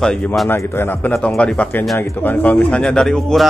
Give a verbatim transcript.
kayak gimana gitu, enakan atau enggak dipakainya gitu kan. Kalau misalnya dari ukuran